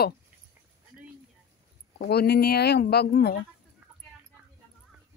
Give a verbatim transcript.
Kukunin niya yung bag mo.